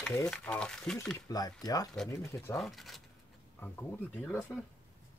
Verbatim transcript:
Käse auch flüssig bleibt, ja, da nehme ich jetzt auch einen guten Teelöffel